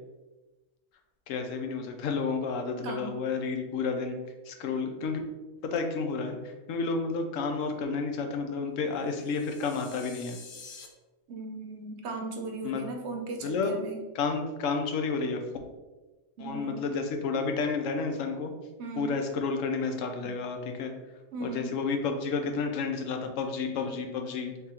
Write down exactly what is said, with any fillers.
कैसे भी नहीं हो सकता, लोगों को आदत लगा हाँ। हुआ है रील पूरा दिन स्क्रॉल, क्योंकि पता है क्यों हो रहा है? क्योंकि लोग मतलब काम और करना नहीं चाहते, मतलब उन पे आ- इसलिए फिर काम आता भी नहीं है। हम्म, काम चोरी हो रही है मत- ना फोन के चक्कर मतलब में। काम काम चोरी हो रही है। फोन हम्म। मतलब जैसे थोड़ा भी टाइम मिलता है ना इंसान को, हम्म। पूरा स्क्रॉल करने में स्टार्ट हो जाएगा, ठीक है। और हम्म। जैसे वो भी पबजी का कितना ट्रेंड चला था, पबजी पबजी पबजी,